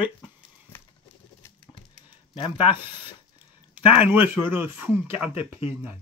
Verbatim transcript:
Men hvad fanden nu er så noget fungerende pinden?